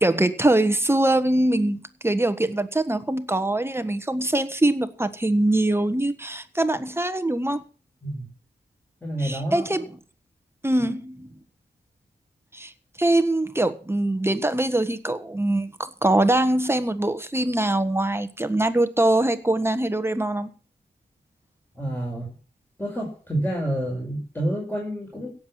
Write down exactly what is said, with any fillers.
kiểu cái thời xưa mình cái điều kiện vật chất nó không có ấy, nên là mình không xem phim được hoạt hình nhiều như các bạn khác ấy, đúng không? Ừ. Thế là ngày Ê đó. thế ừ, thế kiểu ừ, đến tận bây giờ thì cậu ừ, có đang xem một bộ phim nào ngoài kiểu Naruto hay Conan hay Doraemon không? Ờ, tớ không, thực ra là tớ quanh cũng